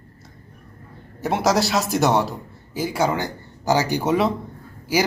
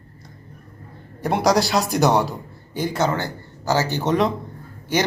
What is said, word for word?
এবং তাদের শাস্তি দেওয়া হতো। এর কারণে তারা কী করলো, এর